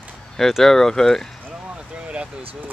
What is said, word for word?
Here, throw it real quick. I don't want to throw it after this wheel.